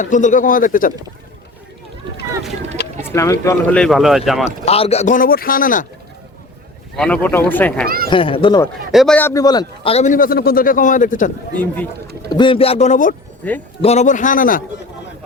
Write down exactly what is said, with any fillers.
কোন দলকে ক্ষমতা দেখতে চান? ইসলামিক দল হলেই ভালো হয়, জামাত। আর গণভোট হ্যাঁ না না? গণভোট অবশ্যই হ্যাঁ। হ্যাঁ হ্যাঁ ধন্যবাদ। এ ভাই আপনি বলেন আগামী নির্বাচনে কোন দলকে ক্ষমতা দেখতে চান? বিএনপি। বিএনপি। আর গণভোট? গণভোট হ্যাঁ না না?